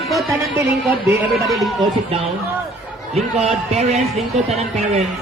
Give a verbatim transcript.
Lingkod, tanang bilingkod. Everybody lingkod, sit down. Lingkod, parents, lingkod, tanang parents.